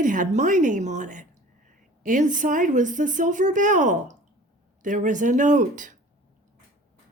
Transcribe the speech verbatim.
It had my name on it. Inside was the silver bell. There was a note.